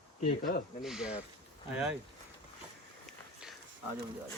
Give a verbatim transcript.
cake ਨਹੀਂ ਗੈਰ ਆਏ ਆਏ ਆ ਜਾਓ ਆ ਜਾਓ